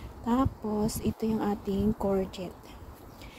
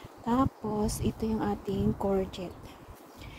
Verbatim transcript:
Tapos, ito yung ating courgette.